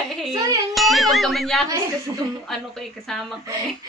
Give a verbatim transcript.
Ay, so yun nga. May pagkamanyakis kasi itong ano ko eh, kasama ko eh.